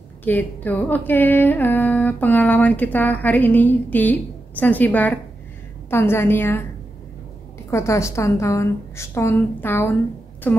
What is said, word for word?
gitu. Oke, uh, pengalaman kita hari ini di Zanzibar, Tanzania, di kota Stone Town. Stone Town.